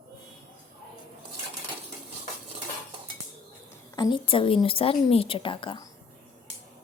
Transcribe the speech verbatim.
आणि चवीनुसार मीठ टाका.